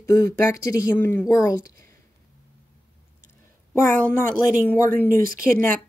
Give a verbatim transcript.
moved back to the human world, while not letting Waternoose kidnap